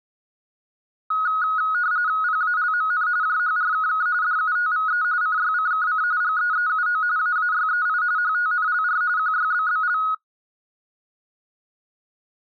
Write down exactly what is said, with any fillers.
(no speech)